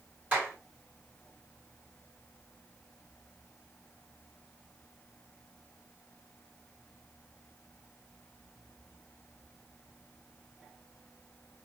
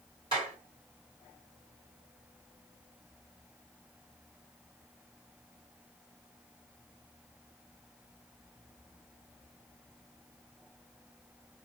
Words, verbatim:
(no speech)